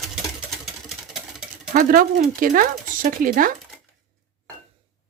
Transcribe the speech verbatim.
هضربهم كده بالشكل ده